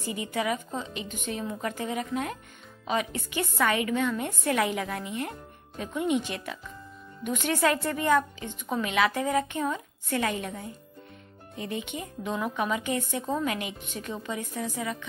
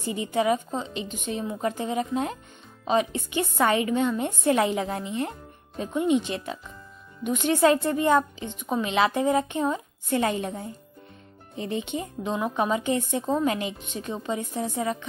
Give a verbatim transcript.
सीधी तरफ को एक दूसरे के मुंह करते हुए रखना है और इसके साइड में हमें सिलाई लगानी है बिल्कुल नीचे तक। दूसरी साइड से भी आप इसको मिलाते हुए रखें और सिलाई लगाएं। ये देखिए दोनों कमर के हिस्से को मैंने एक दूसरे के ऊपर इस तरह से रखा।